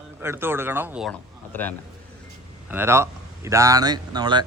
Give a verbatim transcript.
എടുത്തു കൊടുക്കണം, പോകണം, അത്ര തന്നെ. അന്നേരം ഇതാണ് നമ്മളെ